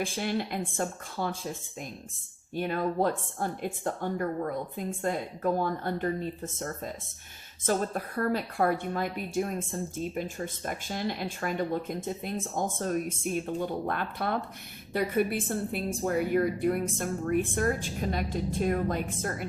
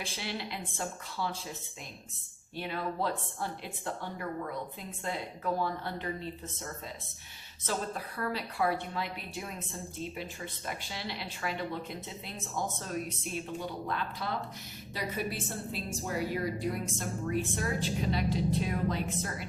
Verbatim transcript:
and subconscious things, you know, what's un it's the underworld, things that go on underneath the surface. So with the Hermit card, you might be doing some deep introspection and trying to look into things. Also, you see the little laptop. There could be some things where you're doing some research connected to like certain